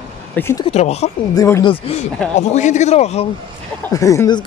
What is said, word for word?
Hay gente que trabaja, ¿te imaginas? ¿A poco hay gente que trabaja, güey?